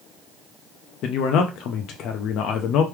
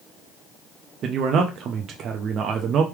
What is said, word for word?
then you are not coming to Caterina. I've enough